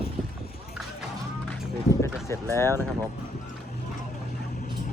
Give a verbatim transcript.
ก็จะเสร็จแล้วนะครับผม